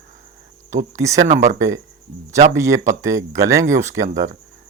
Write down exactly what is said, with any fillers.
तो तीसरे नंबर पे जब ये पत्ते गलेंगे उसके अंदर